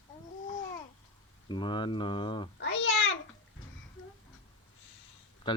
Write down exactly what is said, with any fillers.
Mana?